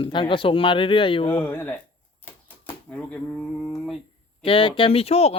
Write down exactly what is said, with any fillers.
ท่านก็ส่งมาเรื่อยๆอยู่เออนั่นแหละไม่รู้แกไม่แกแกมีโชค